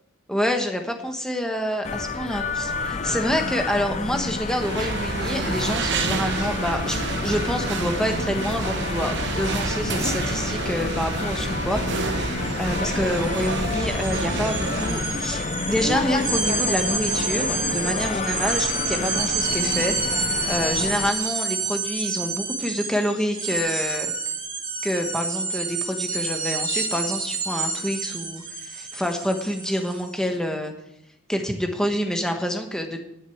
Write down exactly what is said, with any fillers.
Ouais, j'aurais pas pensé, heu, à ce point-là. C'est vrai que alors moi, si je regarde au Royaume-Uni, les gens sont généralement, bah, je je pense qu'on doit pas être très loin avant qu'on doit devancer cette statistique, heu, par rapport au sous-poids. Heu, parce qu'au Royaume-Uni, heu, il y a pas beaucoup déjà rien qu'au niveau de la nourriture, de manière générale, je trouve qu'il y a pas grand-chose qui est fait. Heu, généralement, les produits, ils ont beaucoup plus de calories que que, par exemple, des produits que j'avais en Suisse. Par exemple, si tu prends un Twix ou enfin, je pourrais plus te dire vraiment quel, heu, quel type de produit, mais j'ai l'impression que de